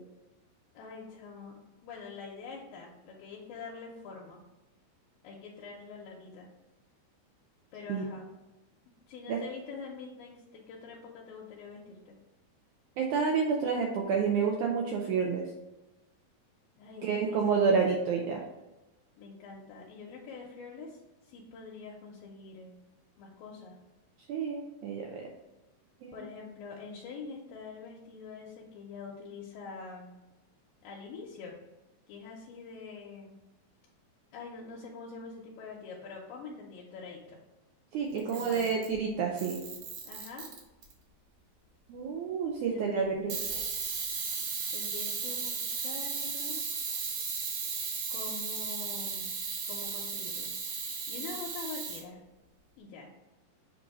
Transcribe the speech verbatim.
Ay, chamo. Bueno, la idea está. Lo que hay es que darle forma. Hay que traerle la vida. Pero, sí. Ajá. Si no te vistes de Midnight, ¿de qué otra época te gustaría vestirte? Estaba viendo otras épocas y me gusta mucho Fearless, Ay, que es como doradito y ya. Me encanta. Y yo creo que de Fearless sí podrías conseguir más cosas. Sí, ella ve. Por ejemplo, en Shane está el vestido ese que ella utiliza al inicio, que es así de... Ay, no, no sé cómo se llama ese tipo de vestido, pero vos me entendí, el doradito. Sí, que es como de tirita, sí. Ajá. Uh, sí, estaría bien. Tendrías que buscarlo como, como conseguirlo. Y una bota vaquera, y ya.